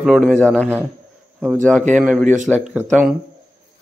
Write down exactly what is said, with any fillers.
Upload में जाना है। अब जाके मैं वीडियो सेलेक्ट करता हूँ।